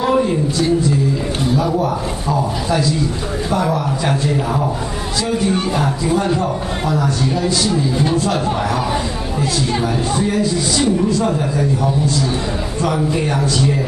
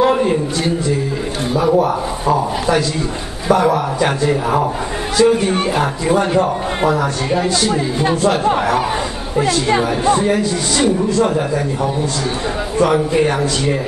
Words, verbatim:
可能真济唔捌我哦，但是捌我真济啦吼。小弟啊，九万套，我若是咱信义区选出来吼的成员，虽然是信义区选出来，但是服务是全家人市的。